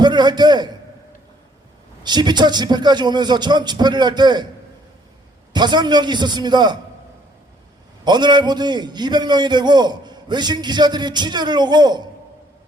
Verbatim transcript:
집회를 할 때 십이 차 집회까지 오면서 처음 집회를 할 때 다섯 명이 있었습니다. 어느 날 보니 이백 명이 되고 외신 기자들이 취재를 오고